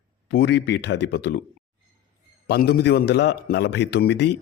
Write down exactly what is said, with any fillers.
పూరీ పీఠాధిపతులు. పంతొమ్మిది వందల నలభై తొమ్మిది